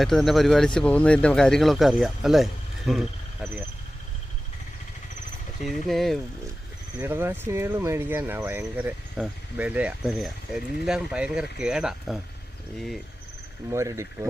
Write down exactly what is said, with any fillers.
ആയിട്ട് തന്നെ പരിപാലിച്ച് പോകുന്നതിൻ്റെ കാര്യങ്ങളൊക്കെ അറിയാം അല്ലേ? അറിയാം. പക്ഷെ ഇതിന് കീടനാശിനികൾ മേടിക്കാനാ ഭയങ്കര വിലയാ. എല്ലാം ഭയങ്കര കേടാ. ഈ മുരടിപ്പ്